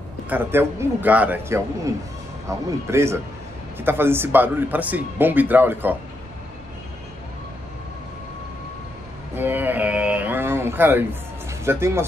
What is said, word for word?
Cara, tem algum lugar aqui, algum, alguma empresa que tá fazendo esse barulho, parece bomba hidráulica, ó. Cara, já tem umas